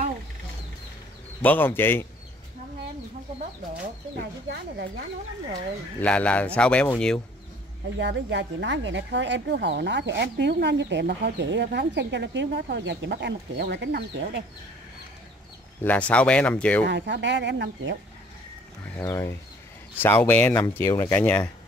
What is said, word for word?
Bớt không chị? Không em, không có bớt được. Cái này cái giá này là giá nó lắm rồi. Là là sao bé bao nhiêu? Bây giờ bây giờ chị nói vậy này thôi, em cứ hồ nó thì em cứu nó như kìa mà thôi chị phán sinh cho nó cứu nó thôi. Giờ chị bắt em một triệu là tính năm triệu đi. Là sáu bé năm triệu. À, sáu bé em năm triệu. Trời ơi, sáu bé năm triệu nè cả nhà.